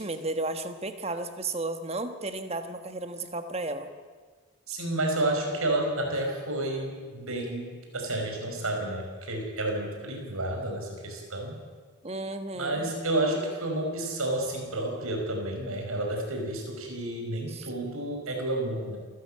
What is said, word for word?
Midler. Eu acho um pecado as pessoas não terem dado uma carreira musical pra ela. Sim, mas eu acho que ela até foi bem. Assim, a gente não sabe, né? Porque ela é muito privada nessa questão. Mas Uhum. eu acho que foi uma opção assim própria também, né? Ela deve ter visto que nem tudo é glamour, né?